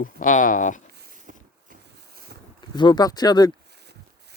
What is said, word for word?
Ah, je veux partir de